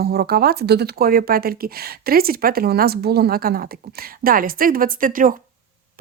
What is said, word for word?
рукава, це додаткові петельки, тридцять петель у нас було на канатику. Далі, з цих двадцяти трьох